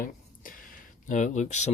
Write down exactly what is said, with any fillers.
Now it looks some